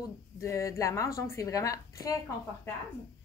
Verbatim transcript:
de, de la manche, donc c'est vraiment très confortable.